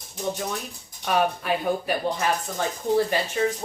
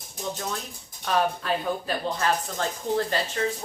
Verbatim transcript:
will join. Um, I hope that we'll have some like cool adventures